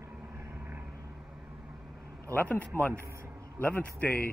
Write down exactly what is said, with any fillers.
eleventh month, eleventh day,